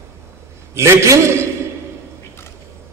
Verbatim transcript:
लेकिन